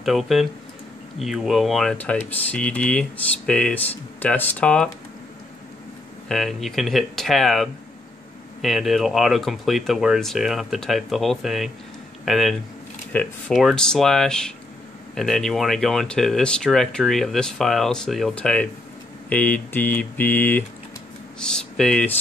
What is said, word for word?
open, you will want to type C D space desktop, and you can hit tab and it'll autocomplete the words so you don't have to type the whole thing, and then hit forward slash, and then you want to go into this directory of this file, so you'll type A D B space